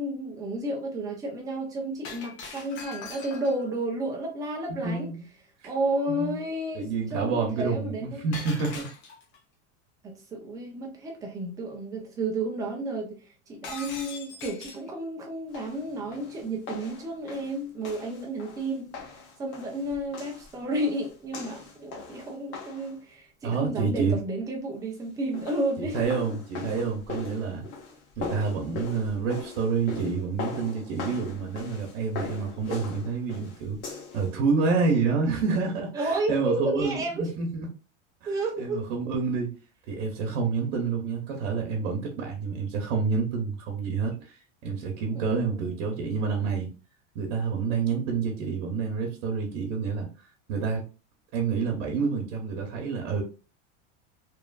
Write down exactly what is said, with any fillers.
uống rượu các thứ nói chuyện với nhau, trông chị mặc song sảnh các thứ đồ đồ lụa lấp la lấp lánh. Ôi như thả bom cái đồ đấy. Thật sự ấy, mất hết cả hình tượng. Từ từ hôm đó đến giờ chị đang kiểu chị cũng không không dám nói chuyện nhiệt tình như trước nữa em, mà anh vẫn nhắn tin, xong vẫn web story, nhưng mà chị không, không chị đó, không dám đề cập đến cái vụ đi xem phim nữa luôn. Chị thấy không, chị thấy không, có nghĩa là người ta vẫn uh, rap story, chị vẫn nhắn tin cho chị. Ví dụ mà nếu mà gặp em mà em mà không ưng, chị thấy ví dụ kiểu ờ uh, thúi quá hay gì đó. Ôi, em mà không ưng em. em mà không ưng đi thì em sẽ không nhắn tin luôn nhé. Có thể là em vẫn kết bạn nhưng mà em sẽ không nhắn tin, không gì hết. Em sẽ kiếm cớ em từ chối chị. Nhưng mà lần này người ta vẫn đang nhắn tin cho chị, vẫn đang rap story chị. Có nghĩa là người ta, em nghĩ là bảy mươi phần trăm người ta thấy là ừ